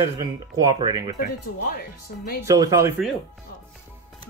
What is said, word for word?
has been cooperating with but me. But it's water, so maybe. So it's probably for you. Oh.